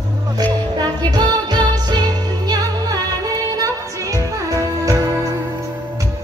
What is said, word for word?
딱히 보고 싶은 영화는 없지만